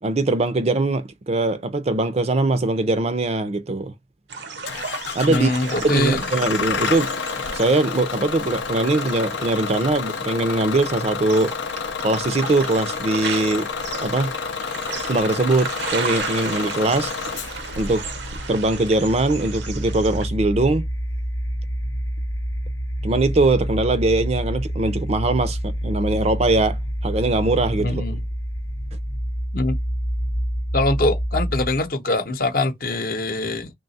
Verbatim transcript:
Nanti terbang ke Jerman ke apa terbang ke sana Mas, terbang ke Jermannya gitu. Ada di Hmm, ada di berarti Indonesia gitu. Itu saya mau apa tuh pla- planning punya punya rencana pengen ngambil salah satu kelas di situ, kelas di apa lembaga tersebut. Saya ingin, ingin ngambil kelas untuk terbang ke Jerman untuk ikuti program Ausbildung. Cuman itu terkendala biayanya karena cu- memang cukup mahal Mas. Yang namanya Eropa ya, harganya nggak murah gitu loh. mm, mm. Kalau untuk kan dengar-dengar juga misalkan di